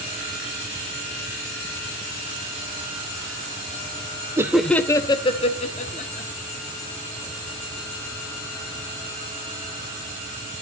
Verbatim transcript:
(no speech)